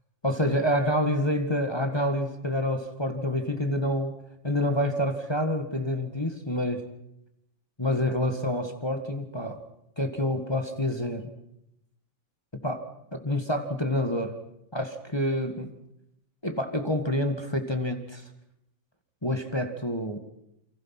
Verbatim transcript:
Ou seja, a análise ainda, a análise, se calhar, ao suporte do Benfica ainda não, ainda não vai estar fechada, dependendo disso, mas, mas em relação ao Sporting, pá, o que é que eu posso dizer? Epá, a começar pelo treinador. Acho que, epá, eu compreendo perfeitamente o aspecto